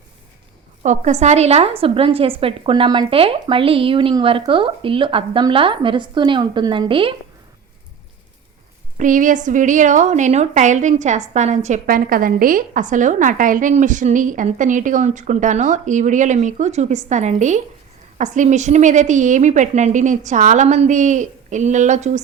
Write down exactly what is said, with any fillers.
ఒక్కసారి ఇలా శుభ్రం చేసి పెట్టుకున్నామంటే మళ్ళీ ఈవినింగ్ వరకు ఇల్లు అద్దంలా మెరుస్తూనే ఉంటుందండి. ప్రీవియస్ వీడియోలో నేను టైలరింగ్ చేస్తానని చెప్పాను కదండి. అసలు నా టైలరింగ్ మిషన్ని ఎంత నీట్గా ఉంచుకుంటానో ఈ వీడియోలో మీకు చూపిస్తానండి. అసలు ఈ మిషన్ మీద అయితే ఏమీ పెట్టనండి. నేను చాలామంది ఇళ్ళల్లో చూసి